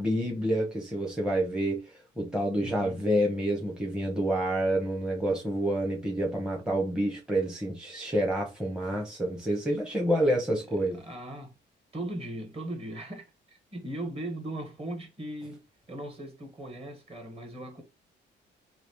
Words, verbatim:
Bíblia, que se você vai ver o tal do Javé mesmo que vinha do ar no negócio voando e pedia para matar o bicho para ele sentir, cheirar a fumaça. Não sei se você já chegou a ler essas coisas. Ah, todo dia, todo dia. E eu bebo de uma fonte que eu não sei se tu conhece, cara, mas eu